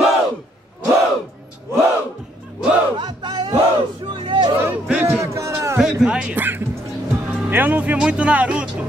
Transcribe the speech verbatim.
Whoa! Whoa! Whoa! Whoa! Whoa! Gente, gente. Eu não vi muito Naruto.